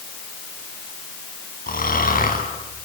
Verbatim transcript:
(no speech)